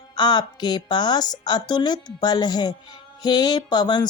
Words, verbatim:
आपके पास अतुलित बल है। हे पवन